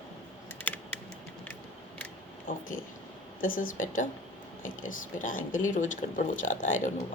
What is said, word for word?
Okay, this is better I guess. मेरा angle ही रोज गड़बड़ हो जाता है, आई डोंट नो.